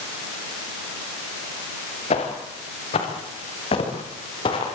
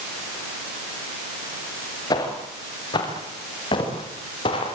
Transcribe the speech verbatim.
(no speech)